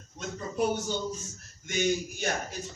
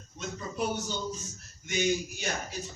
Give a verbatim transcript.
with proposals. They, yeah, it's